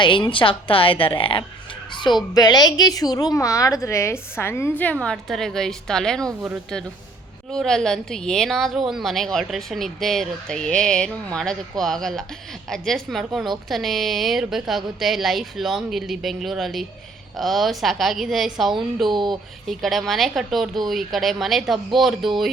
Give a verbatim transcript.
ಹೆಂಚಾಗ್ತಾ ಇದ್ದಾರೆ. ಸೊ ಬೆಳಗ್ಗೆ ಶುರು ಮಾಡಿದ್ರೆ ಸಂಜೆ ಮಾಡ್ತಾರೆ ಗೈಸ್, ತಲೆನೋವು ಬರುತ್ತೆ. ಅದು ಬೆಂಗಳೂರಲ್ಲಂತೂ ಏನಾದರೂ ಒಂದು ಮನೆಗೆ ಆಲ್ಟ್ರೇಷನ್ ಇದ್ದೇ ಇರುತ್ತೆ, ಏನು ಮಾಡೋದಕ್ಕೂ ಆಗಲ್ಲ, ಅಡ್ಜಸ್ಟ್ ಮಾಡ್ಕೊಂಡು ಹೋಗ್ತಾನೇ ಇರಬೇಕಾಗುತ್ತೆ ಲೈಫ್ ಲಾಂಗ್. ಇಲ್ಲಿ ಬೆಂಗಳೂರಲ್ಲಿ ಸಾಕಾಗಿದೆ ಸೌಂಡು, ಈ ಕಡೆ ಮನೆ ಕಟ್ಟೋರ್ದು, ಈ ಕಡೆ ಮನೆ ದಬ್ಬೋರ್ದು.